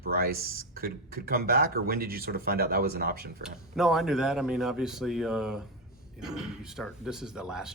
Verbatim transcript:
Bryce could could come back, or when did you sort of find out that was an option for him? No, I knew that. I mean, obviously, uh, you know, you start. This is the last